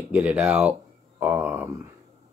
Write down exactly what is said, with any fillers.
get it out. Um,